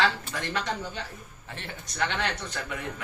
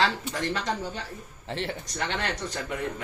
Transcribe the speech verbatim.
Balik makan Bapak. Ayo. Silakan aja terus saya beri.